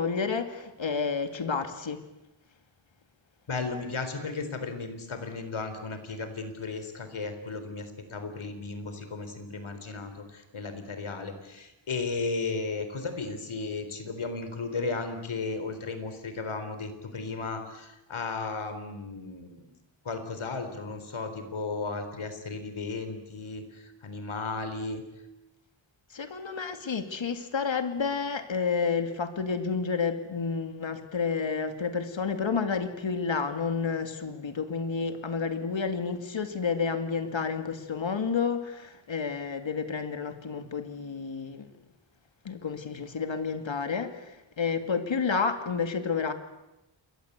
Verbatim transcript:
togliere e cibarsi. Bello, mi piace perché sta prendendo, sta prendendo anche una piega avventuresca che è quello che mi aspettavo per il bimbo, siccome è sempre immaginato nella vita reale. E cosa pensi? Ci dobbiamo includere anche, oltre ai mostri che avevamo detto prima, a mm, qualcos'altro, non so, tipo altri esseri viventi, animali. Secondo me sì, ci starebbe eh, il fatto di aggiungere mh, altre, altre persone, però magari più in là, non subito. Quindi ah, magari lui all'inizio si deve ambientare in questo mondo, eh, deve prendere un attimo un po' di, come si dice, si deve ambientare, e poi più in là invece troverà